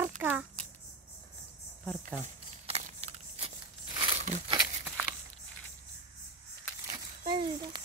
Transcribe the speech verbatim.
Parka. Parka. Będę.